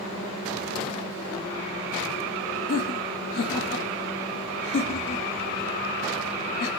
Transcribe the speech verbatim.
(no speech)